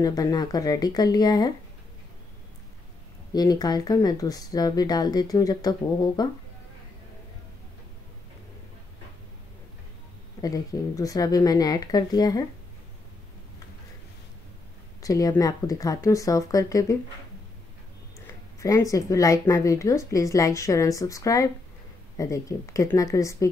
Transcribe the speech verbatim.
बनाकर रेडी कर लिया है। ये निकाल कर मैं दूसरा भी डाल देती हूँ जब तक वो होगा। देखिए दूसरा भी मैंने ऐड कर दिया है। चलिए अब मैं आपको दिखाती हूँ सर्व करके भी। Friends, if you like my videos please like share and subscribe. देखिए कितना क्रिस्पी